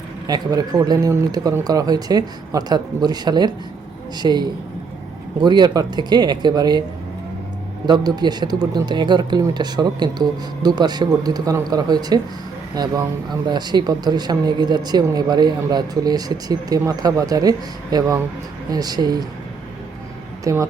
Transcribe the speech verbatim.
একেবারে ফোর লেনে উন্নীতকরণ করা হয়েছে, অর্থাৎ বরিশালের সেই গড়িয়ারপাড় থেকে একেবারে দপদপিয়া সেতু পর্যন্ত এগারো কিলোমিটার সড়ক কিন্তু দুপার্শ্বে বর্ধিতকরণ করা হয়েছে এবং আমরা সেই পথ ধরে সামনে এগিয়ে যাচ্ছি। এবং এবারে আমরা চলে এসেছি তেমাথা বাজারে এবং সেই তেমাথা